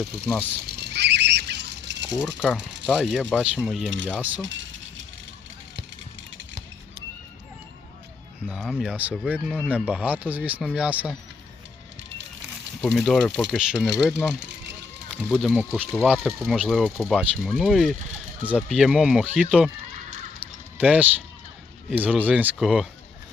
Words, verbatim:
Тут у нас курка, та є, бачимо, є м'ясо. Да, м'ясо видно, небагато, звісно, м'яса. Помідори поки що не видно. Будемо куштувати, можливо, побачимо. Ну і зап'ємо мохіто теж із грузинського